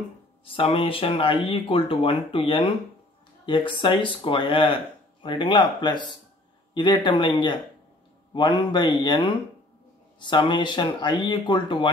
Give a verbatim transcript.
summation I equal to one to n xi square ரைட்டுங்களா plus இதே டேர்ம்ல இங்க one by n summation I equal to one